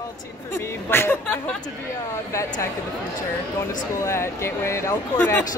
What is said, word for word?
Teen for me, but I hope to be a vet tech in the future, going to school at Gateway at Elkhorn actually.